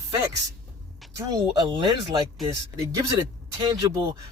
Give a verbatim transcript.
effects through a lens like this. It gives it a tangible